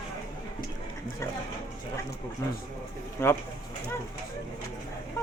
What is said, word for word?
Sarap. Sarap ng prutas. Mm. Sarap.